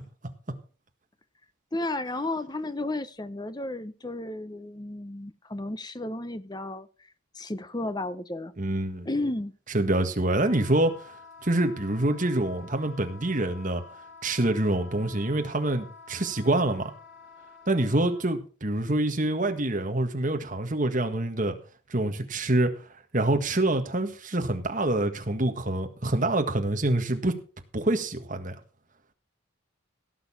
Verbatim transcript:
对啊，然后他们就会选择就是就是嗯，可能吃的东西比较奇特吧，我觉得。嗯，吃的比较奇怪。那你说，就是比如说这种他们本地人的吃的这种东西，因为他们吃习惯了嘛。那你说，就比如说一些外地人，或者是没有尝试过这样东西的这种去吃，然后吃了，它是很大的程度可能很大的可能性是不不会喜欢的呀。